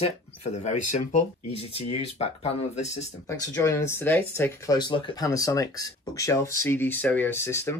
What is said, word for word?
That's it for the very simple, easy to use back panel of this system. Thanks for joining us today to take a close look at Panasonic's bookshelf C D stereo system.